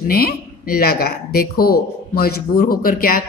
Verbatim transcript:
ने लगा। देखो मजबूर होकर क्या